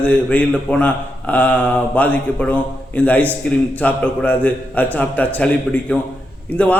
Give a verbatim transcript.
அது வெயிலில் போனால் பாதிக்கப்படும், இந்த ஐஸ்கிரீம் சாப்பிடக்கூடாது, அது சாப்பிட்டா சளி பிடிக்கும். இந்த